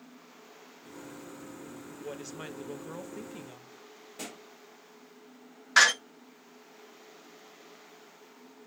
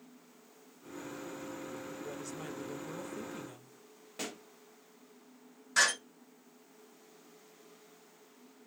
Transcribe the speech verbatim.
What is my little girl thinking of?